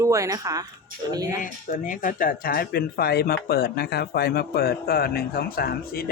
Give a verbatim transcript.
ด้วยนะคะตัวนี้ตัวนี้ก็จะใช้เป็นไฟมาเปิดนะคะไฟมาเปิดก็หนึ่งสองสามสี